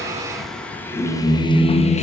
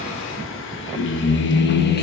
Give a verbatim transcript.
(no speech)